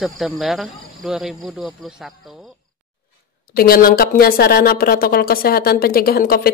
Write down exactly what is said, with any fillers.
September dua ribu dua puluh satu. Dengan lengkapnya sarana protokol kesehatan pencegahan covid